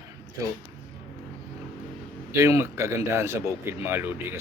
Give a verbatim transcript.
So ito yung magkagandahan sa bukid mga lodi.